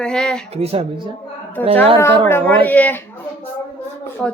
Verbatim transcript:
હે ક્રિશા બીજા તો ચાલો આપણે મળીએ.